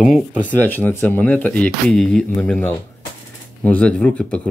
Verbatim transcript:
Кому присвячена ця монета і який її номінал? Можна взяти в руки, покрутити.